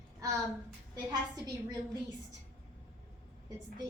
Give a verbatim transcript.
um, it has to be released. It's the,